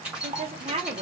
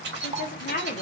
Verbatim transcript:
It doesn't matter.